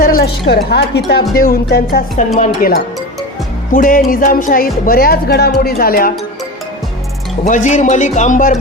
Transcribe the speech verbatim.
लष्कर हा किताब देऊन त्यांचा सन्मान केला. पुढे निजामशाहीत बऱ्याच घडामोडी झाल्या. वजीर मलिक अंबर